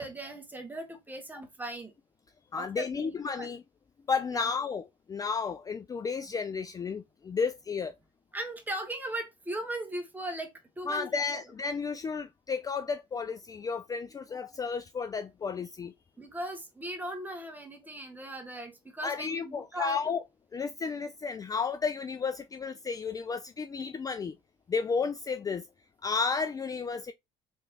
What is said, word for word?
They said her to pay some fine. Uh, After they need paying money. money, but now now in today's generation, in this year, I'm talking about few months before, like two uh, months then before. then you should take out that policy. Your friend should have searched for that policy. Because we don't have anything in the other. It's because when we book Are our how listen listen how the university will say university need money. They won't say this. Our university